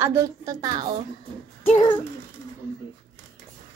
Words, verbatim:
adult na tao.